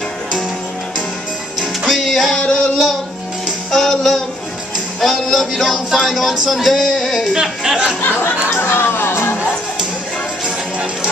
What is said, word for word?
We had a love, a love, a love you don't find on Sunday.